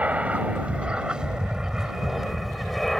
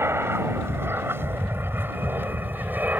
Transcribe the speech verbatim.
(no speech)